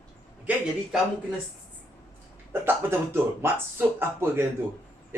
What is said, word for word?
Okay, jadi kamu kena letak betul-betul maksud apa kalian tu.